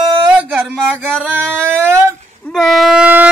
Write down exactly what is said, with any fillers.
गर्मा गर्म